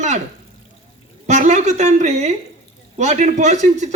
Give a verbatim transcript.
పరలోక తండ్రి వాటిని పోషించి